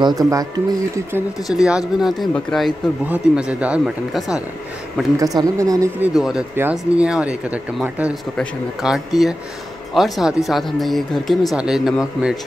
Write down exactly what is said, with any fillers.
Welcome back to my YouTube channel. तो चलिए आज बनाते हैं बकरा ईद पर बहुत ही मज़ेदार मटन का सालन। मटन का सालन बनाने के लिए दो अदद प्याज लिए हैं और एक अदद टमाटर, इसको प्रेशर में काट दिया है। और साथ ही साथ हमने ये घर के मसाले नमक, मिर्च,